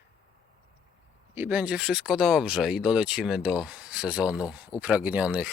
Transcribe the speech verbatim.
I będzie wszystko dobrze i dolecimy do sezonu upragnionych